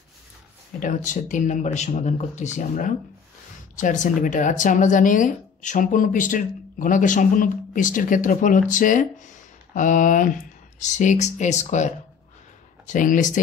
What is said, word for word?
এটা হচ্ছে তিন নম্বরের সমাধান করতেছি আমরা চার সেন্টিমিটার। আচ্ছা আমরা জানি সম্পূর্ণ পৃষ্ঠের ঘনকের সম্পূর্ণ পৃষ্ঠের ক্ষেত্রফল হচ্ছে সিক্স এ স্কোয়ার। আচ্ছা ইংলিশ